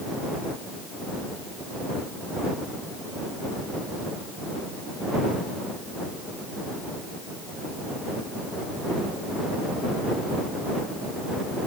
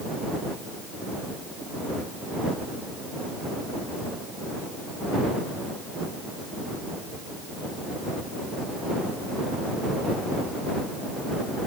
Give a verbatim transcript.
(no speech)